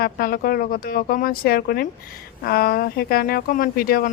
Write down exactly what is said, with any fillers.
আপোনালোকৰ লগত অকণমান শ্বেয়াৰ কৰিম, সেইকাৰণে অকণমান ভিডিঅ'